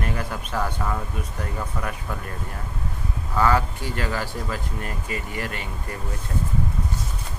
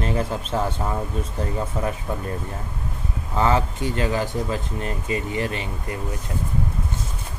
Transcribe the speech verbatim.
का सबसे आसान और दुरुस्त तरीका फर्श पर लेट जाएं। आग की जगह से बचने के लिए रेंगते हुए चलें।